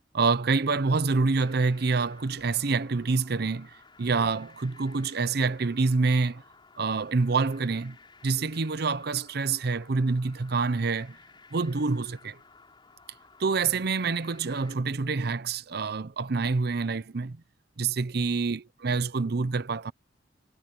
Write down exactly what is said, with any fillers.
अ, कई बार बहुत ज़रूरी होता है कि आप कुछ ऐसी एक्टिविटीज़ करें या खुद को कुछ ऐसी एक्टिविटीज़ में अ, इन्वॉल्व करें, जिससे कि वो जो आपका स्ट्रेस है, पूरे दिन की थकान है, वो दूर हो सके। तो ऐसे में मैंने कुछ अ, छोटे-छोटे हैक्स अ, अपनाए हुए हैं लाइफ़ में, जिससे कि मैं उसको दूर कर पाता हूँ।